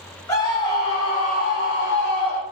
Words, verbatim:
(no speech)